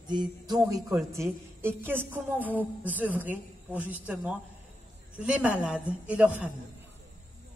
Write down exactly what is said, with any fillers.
des dons récoltés et qu'est-ce, comment vous œuvrez pour justement les malades et leurs familles.